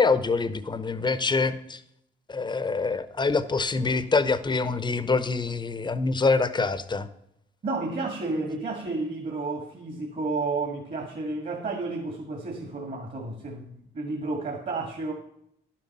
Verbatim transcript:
audiolibri, quando invece eh, hai la possibilità di aprire un libro, di annusare la carta? No, mi piace, mi piace il libro fisico, mi piace, in realtà io leggo su qualsiasi formato, se il libro cartaceo,